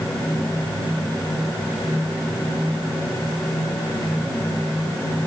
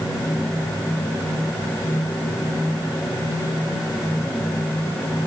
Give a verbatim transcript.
(no speech)